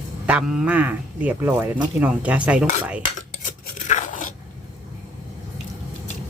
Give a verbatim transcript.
ตำมาเรียบร้อยแล้วเนาะพี่น้องจะใส่ลงไป